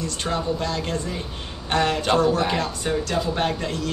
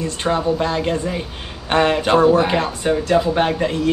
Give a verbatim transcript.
his travel bag as a uh, for a workouts. Bag. So a duffel bag that he